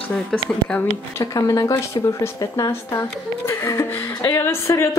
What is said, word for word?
piosenkami. Czekamy na gości, bo już jest piętnasta. Ej, ale serio,